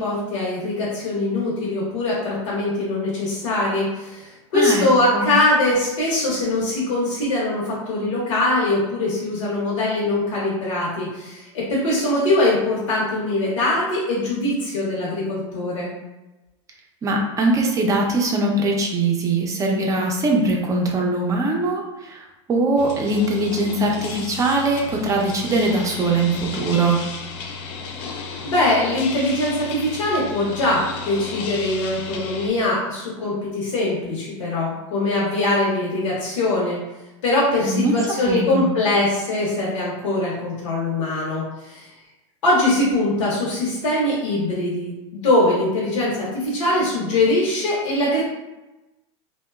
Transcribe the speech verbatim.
porti a irrigazioni inutili oppure a trattamenti non necessari. Ah, Questo ecco. accade spesso se non si considerano fattori locali oppure si usano modelli non calibrati e per questo motivo è importante unire dati e giudizio dell'agricoltore. Ma anche se i dati sono precisi, servirà sempre il controllo umano o l'intelligenza artificiale potrà decidere da sola in futuro? Beh, l'intelligenza artificiale può già decidere in autonomia su compiti semplici, però, come avviare l'irrigazione, però per Non situazioni sapevo. complesse serve ancora il controllo umano. Oggi si punta su sistemi ibridi, dove l'intelligenza artificiale suggerisce e l'agricoltore